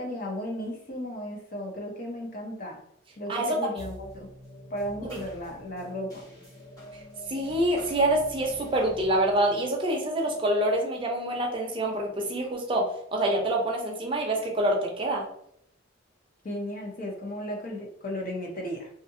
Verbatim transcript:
Estaría buenísimo eso, creo que me encanta. Creo que A eso también. serviría mucho para mostrar la, la ropa. Sí, sí, ha de- sí es súper útil, la verdad. Y eso que dices de los colores me llama muy la atención, porque pues sí, justo, o sea, ya te lo pones encima y ves qué color te queda. Genial, sí, es como la col- colorimetría.